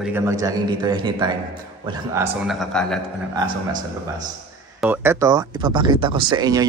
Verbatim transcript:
Pwede ka mag-jogging dito anytime. Walang asong nakakalat, walang asong nasa labas. So, eto, ipapakita ko sa inyo